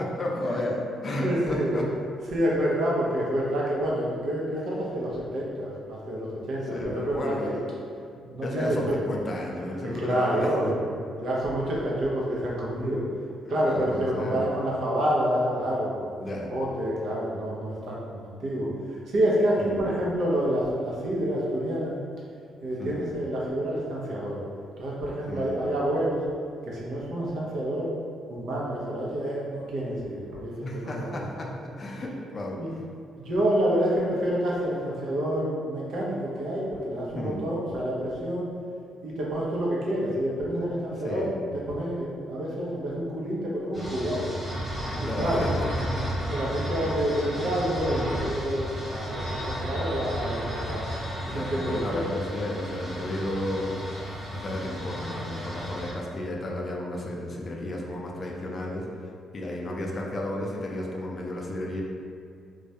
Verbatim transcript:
Joder. Sí, es verdad, porque es verdad que, bueno, que ya creo que hace los setenta, hace los ochenta. Pero bueno, no sé, ya son cincuenta años. Claro, ya son muchos cachorros que se han comido. Claro, pero si lo comparan con la fabada, claro, el bote, claro, no, no es tan antiguo. Sí, es que aquí, por ejemplo, lo de las, las sidras asturianas, eh, tienes eh, la figura del estanciador. Entonces, por ejemplo, hay, hay abuelos que si no es un estanciador humano, se lo hace, no quieren ser. Yo la verdad es que prefiero casi el estanciador mecánico que hay, porque le das un botón, o sea, la presión, y te pones todo lo que quieres, y depende del estanciador, sí. Te pones, a veces en vez de un culín, te pones un cuidado. Claro. Pero así que de cuidado, una vez más, te digo, por la zona de Castilla y tal, había unas sidrerías como más tradicionales, y ahí no había escanciadores y tenías como en medio de la sidrería